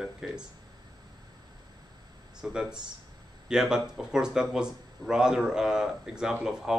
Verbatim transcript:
that case. So that's, yeah, but of course that was rather an uh, example of how